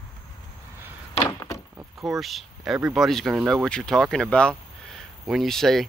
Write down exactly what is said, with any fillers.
Of course, everybody's going to know what you're talking about when you say